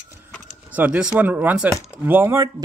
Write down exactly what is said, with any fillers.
So this one runs at Walmart.